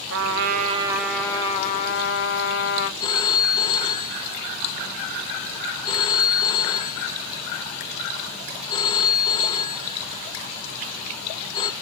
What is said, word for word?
(no speech)